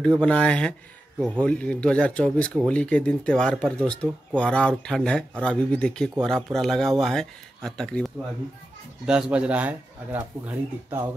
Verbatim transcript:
Video बनाए हैं तो होली दो हज़ार चौबीस के होली के दिन त्यौहार पर दोस्तों कोहरा और ठंड है और अभी भी देखिए कोहरा पूरा लगा हुआ है और तकरीबन तो अभी दस बज रहा है। अगर आपको घड़ी दिखता होगा